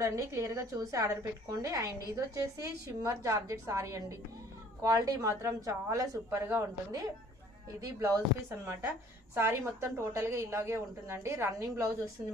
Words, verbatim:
అండి క్లియర్ గా చూసి ఆర్డర్ పెట్టుకోండి. అండ్ ఇది వచ్చేసి షిమ్మర్ జార్జెట్ సారీ అండి. క్వాలిటీ మాత్రం చాలా సూపర్ గా ఉంటుంది. ఇది బ్లౌజ్ పీస్ అన్నమాట. సారీ మొత్తం టోటల్ గా ఇలాగే ఉంటుందండి. రన్నింగ్ బ్లౌజ్ వస్తుంది.